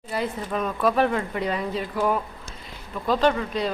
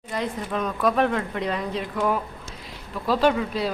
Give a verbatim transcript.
Guys இப்போ நம்ம கோபால் பருப்பு பொடி வாங்கியிருக்கோம். இப்போ கோபால் பருப்பு